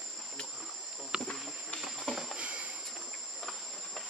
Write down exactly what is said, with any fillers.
(no speech)